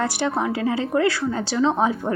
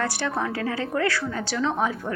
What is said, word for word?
পাঁচটা কন্টেনারে করে শোনার জন্য অল্প